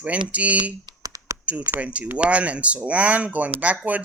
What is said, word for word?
twenty to twenty-one, and so on, going backwards.